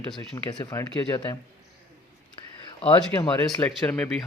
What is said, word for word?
Intersection कैसे find किया जाता है। आज के हमारे इस लेक्चर में भी